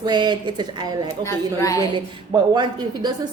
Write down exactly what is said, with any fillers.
sweat, et cetera. I like okay, That's you know, right. you wear it. But one if it doesn't